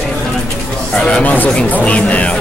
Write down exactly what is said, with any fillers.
Alright, my mom's looking clean now.